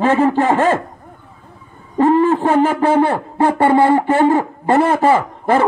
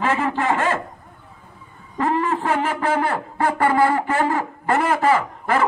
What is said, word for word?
ये दिन क्या है? उन्नीस सौ नब्बे में जो परमाणु केंद्र बना था और